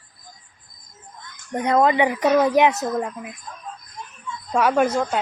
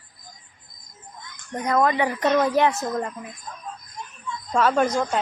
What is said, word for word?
બધા ઓર્ડર કરવા ગયા છે ઓલા પણ તો આગળ જોતા